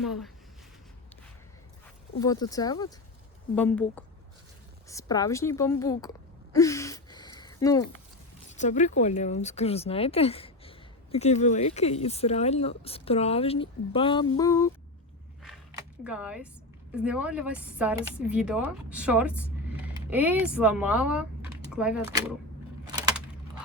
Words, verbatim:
Мало. Вот оце от бамбук. Справжній бамбук. Ну, це прикольно, я вам скажу, знаєте? Такий великий і це реально справжній бамбук. Гайс, зняла для вас зараз відео, шортс, і зламала клавіатуру.